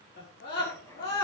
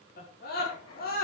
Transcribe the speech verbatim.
(no speech)